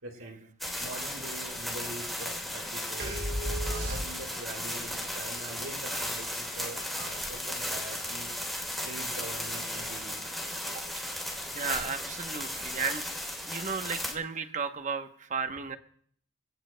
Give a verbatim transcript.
present. Modern rule of Middle East episode. Modern Indus Valley, China, they have also first taken hierarchy, state governance into use. Yeah, absolutely. And you know, like when we talk about farming